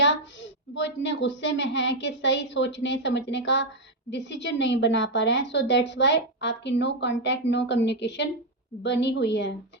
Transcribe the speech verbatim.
या वो इतने गुस्से में हैं कि सही सोचने समझने का डिसीजन नहीं बना पा रहे हैं। सो दैट्स वाई आपकी नो कांटेक्ट नो कम्युनिकेशन बनी हुई है।